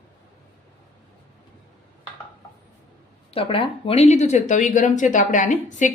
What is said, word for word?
તો આપણે વણી લીધું છે, તવી ગરમ છે તો આપણે આને શેકી